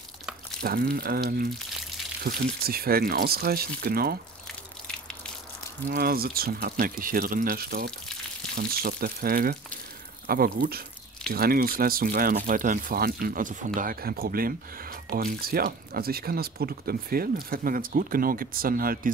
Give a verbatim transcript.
Dann ähm, für fünfzig Felgen ausreichend, genau. Ja, sitzt schon hartnäckig hier drin, der Staub, der Bremsstaub der Felge. Aber gut, die Reinigungsleistung war ja noch weiterhin vorhanden, also von daher kein Problem. Und ja, also ich kann das Produkt empfehlen, gefällt mir ganz gut. Genau, gibt es dann halt diese